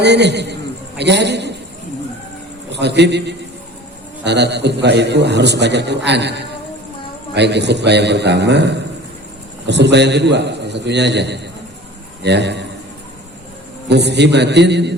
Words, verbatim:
ini aja itu khotib syarat khutbah itu harus baca Quran, baik di khutbah yang pertama atau khutbah yang kedua, salah satunya aja ya, mufhimatin